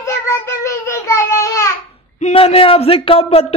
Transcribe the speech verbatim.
मैंने आपसे कब